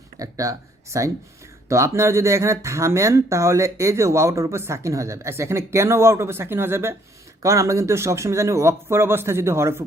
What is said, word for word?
একটা সাইন। তো আপনারা যদি এখানে থামেন তাহলে এই যে ওয়াওটার উপর সাকিন হয়ে যাবে। আচ্ছা, এখানে কেন ওয়াওটার উপর সাকিন হয়ে যাবে? কারণ আমরা কিন্তু সবসময় জানি ওয়াকফের অবস্থায় যদি হরফ